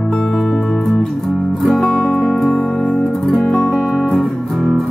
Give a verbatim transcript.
(no speech)